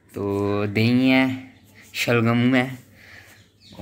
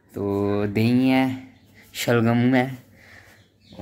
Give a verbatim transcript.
तो दही है, शलगम है